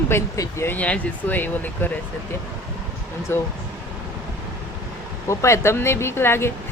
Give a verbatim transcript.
બંધ થઈ ગયો. અહીંયા હજી સોય ઓલી કરે છે ત્યાં જો. પપ્પા તમને બીક લાગે?